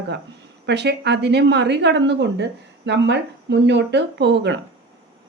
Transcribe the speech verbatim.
പക്ഷെ അതിനെ മറികടന്നുകൊണ്ട് നമ്മൾ മുന്നോട്ട് പോകണം.